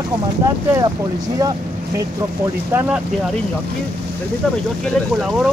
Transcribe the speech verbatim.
Comandante de la Policía Metropolitana de Nariño. Aquí, permítame, yo aquí le colaboro.